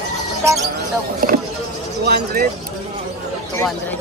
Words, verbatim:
two hundred. two hundred.